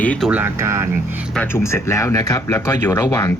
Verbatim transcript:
ตุลาการประชุมเสร็จแล้วนะครับแล้วก็อยู่ระหว่าง